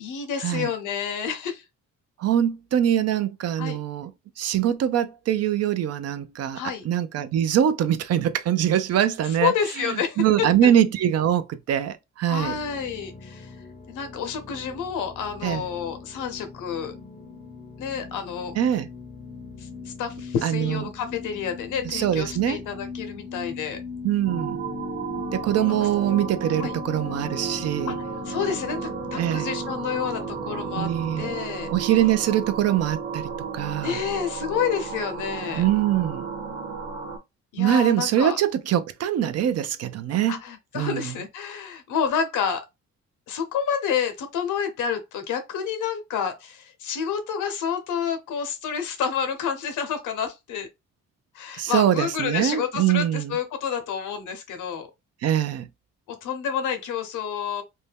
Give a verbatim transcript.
いいですはい。よね。ほんとになんかあはい。の、仕事場っていうよりはなんか、あ、はい。なんかリゾートみたいな感じがしましたそうね。ですよね。うん、アメニティが多くて、はい。はい。で、なんかお食事もあええ。の、さんしょく、ね、あのええ。ススタッフ専用のあのカフェテリアでね、提そうで供していすね。ただけるみたいで。うん。で、子あ、くす供を見てくれはい。るところもあるあ、しそうですね、たええ。託児所のようなところもあっに、て。お昼寝するところもあったりとか。ね、すごいですようね。ん。まあ、いや、でもそれはなんかちょっと極端な例ですけどあ、ね。うん。そうですね。もうなんか、そこまで整えてあると、逆になんか、仕事が相当こうストレス溜まる感じなのかなって。まあ、そうですね。Google で仕事するってそういうん。うことだと思うんですけど。ええ。もうとんでもない競争